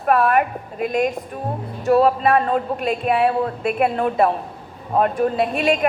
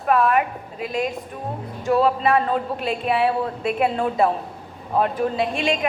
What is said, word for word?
part relates to जो अपना notebook लेके आए वो दे कैन नोट डाउन, और जो नहीं लेकर